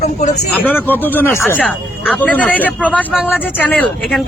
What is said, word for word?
করেছি। আপনারা কতজন আছেন? আচ্ছা, আপনাদের এই যে প্রবাস বাংলা যে চ্যানেল, এখান